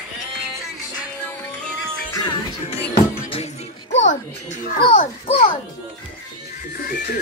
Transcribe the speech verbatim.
Good, good, good.